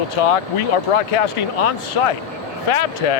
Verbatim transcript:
Talk. We are broadcasting on site. FabTech